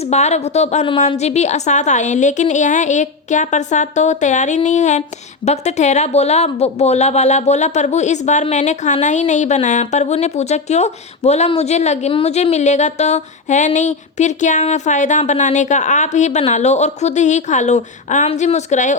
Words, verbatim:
इस बार तो हनुमान जी भी साथ आए, लेकिन यह एक क्या प्रसाद तो तैयारी नहीं है। भक्त ठहरा बोला बोला वाला बोला प्रभु इस बार मैंने खाना ही नहीं बनाया। प्रभु ने पूछा क्यों? बोला मुझे लगे मुझे मिलेगा तो है नहीं, फिर क्या फ़ायदा बनाने का, आप ही बना लो और खुद ही खा लो। राम जी मुस्कुराए